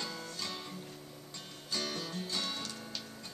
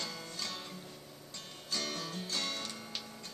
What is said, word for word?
(no speech)